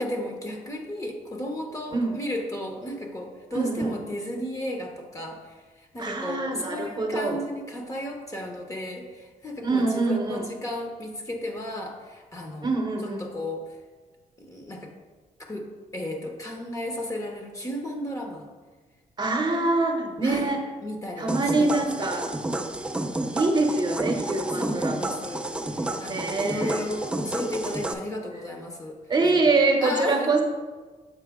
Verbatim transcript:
でも逆に子供と見ると、うん、なんかこうどうしてもディズニー映画とか、うん、なんかこうそういう感じに偏っちゃうので、なんかこう自分の時間見つけては、あの、うんうんうん、ちょっとこうなんかく、えー、と考えさせられるヒューマンドラマあーねみたいな、たまになんかいいですよね、ヒューマンドラマ。ねえ、教えていただいてありがとうございます。ええー、こちらこそ。